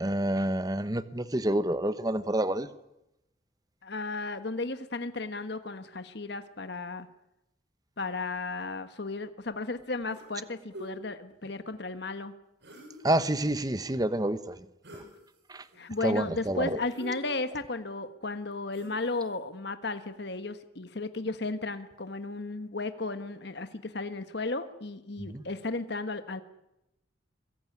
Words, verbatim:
Eh, no, no estoy seguro. ¿La última temporada cuál es? Ah, donde ellos están entrenando con los Hashiras para, para subir, o sea, para hacerse más fuertes y poder de- pelear contra el malo. Ah, sí, sí, sí, sí, la tengo vista, sí. Está Bueno, bueno, está después, bueno. al final de esa, cuando, cuando el malo mata al jefe de ellos y se ve que ellos entran como en un hueco, en un, eh, así que salen en el suelo y, y Ujú. están entrando al, al